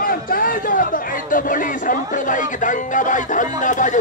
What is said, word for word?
সম্প্রদায়িক দাঙ্গাবাজ ধান্দাবাজ